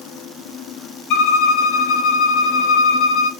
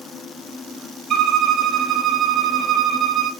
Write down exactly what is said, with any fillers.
(no speech)